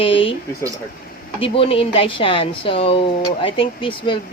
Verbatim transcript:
Piece of the heart. Debone ni Inday siyan. So, I think this will